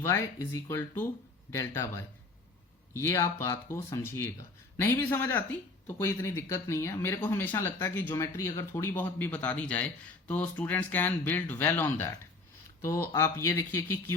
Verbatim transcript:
Y is equal to delta Y. ये आप बात को समझिएगा। नहीं भी समझ आती तो कोई इतनी दिक्कत नहीं है। मेरे को हमेशा लगता है कि ज्योमेट्री अगर थोड़ी बहुत भी बता दी जाए तो students can build well on that. तो आप ये देखिए कि